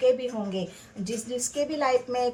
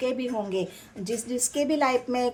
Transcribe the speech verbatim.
के भी होंगे, जिस जिसके भी लाइफ में